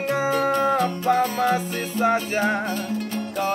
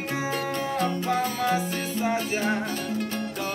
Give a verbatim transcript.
Apa masih saja